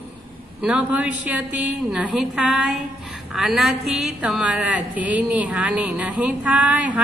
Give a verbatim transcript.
ન ભવિષ્યતિ નહીં થાય, આનાથી તમારા ધ્યેયની હાનિ નહીં થાય।